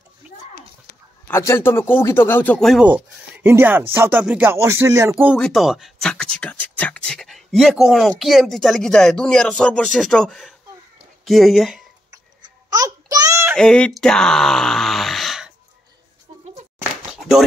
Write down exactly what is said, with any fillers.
Actually tome kou gito gaucho kohibo Indian South Africa Australian kou gito chak chik chik chak chik ye kono ki emti chali ki jae दुनिया रो सर्वश्रेष्ठ की है ये एटा